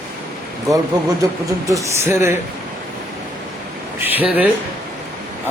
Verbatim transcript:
গল্প গুজব পর্যন্ত সেরে সেরে